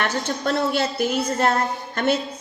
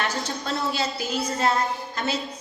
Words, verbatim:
चार सौ छप्पन हो गया, तेईस हजार हमें